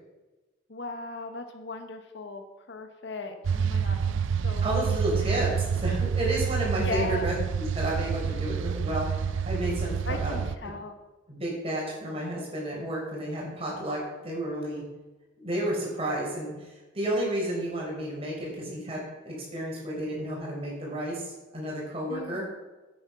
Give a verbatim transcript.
Wow, that's wonderful. Perfect. Oh my gosh, I'm so All those little tips. It is one of my favorite Yes. recipes that I'm able to do it really well. I made some for I can a tell. big batch for my husband at work when they had a potluck. They were really they were surprised, and the only reason he wanted me to make it 'cause he had experience where they didn't know how to make the rice, another Mhm. coworker.